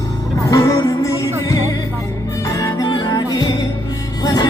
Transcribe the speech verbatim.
푸른 일을 나는 말이